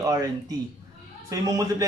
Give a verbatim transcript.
R and T. So, i-multiply